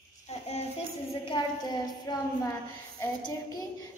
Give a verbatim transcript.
Uh, uh, this is a card uh, from uh, uh, Turkey.